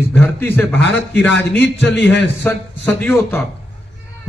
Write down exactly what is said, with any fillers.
इस धरती से भारत की राजनीति चली है सदियों तक।